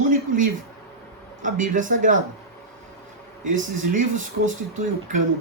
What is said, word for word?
único livro, a Bíblia Sagrada. Esses livros constituem o cânon